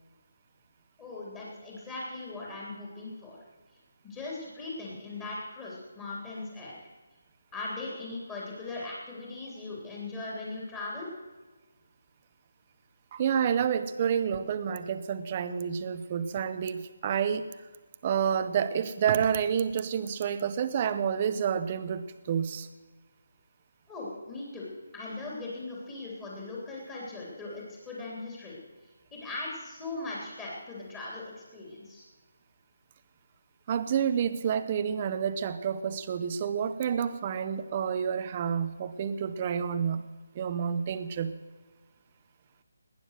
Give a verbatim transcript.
Oh, that's exactly what I'm hoping for. Just breathing in that crisp mountains air. Are there any particular activities you enjoy when you travel? Yeah, I love exploring local markets and trying regional foods. And if I, uh, the if there are any interesting historical sites, I am always uh, dreamed of those. Oh, me too. I love getting a feel for the local culture through its food and history. It adds so much depth to the travel experience. Absolutely, it's like reading another chapter of a story. So, what kind of find uh, you are ha- hoping to try on uh, your mountain trip?